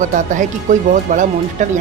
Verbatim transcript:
बताता है कि कोई बहुत बड़ा मॉन्स्टर